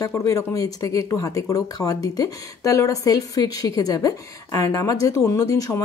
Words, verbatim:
চেষ্টা করবে এরকম এজ থেকে একটু হাতে করেও খাবার দিতে, তাহলে ওরা সেলফ ফিড শিখে যাবে। অ্যান্ড আমার যেহেতু অন্য দিন সময়